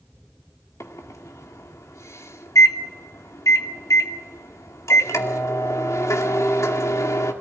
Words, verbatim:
(no speech)